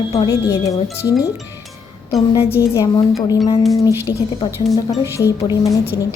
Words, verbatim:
পরে দিয়ে দেব চিনি। তোমরা যে যেমন পরিমাণ মিষ্টি খেতে পছন্দ করো সেই পরিমাণে চিনিটা